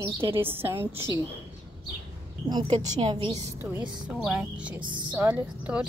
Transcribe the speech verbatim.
Interessante. Nunca tinha visto isso antes. Olha todo